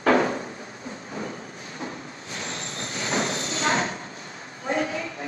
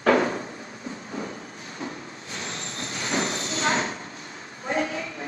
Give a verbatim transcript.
(no speech)